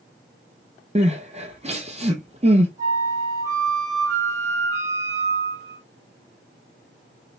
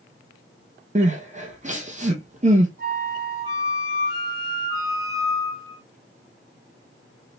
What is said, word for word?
Mm. Mm.